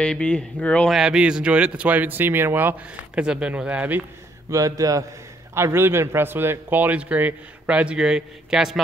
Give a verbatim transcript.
Baby girl Abby has enjoyed it. That's why you haven't seen me in a while, because I've been with Abby. But uh, I've really been impressed with it. Quality's great, rides are great, gas mileage